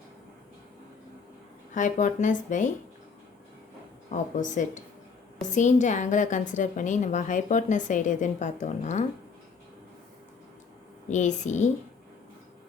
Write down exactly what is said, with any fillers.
hypotenuse by opposite. சீன்ற ஆங்கிளை consider பண்ணி நம்ம ஹைப்போட்டனஸ் சைடு எதுன்னு பார்த்தோம்னா ஏசி